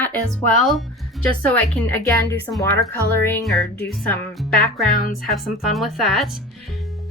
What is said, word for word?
as well, just so I can again do some watercoloring or do some backgrounds, have some fun with that.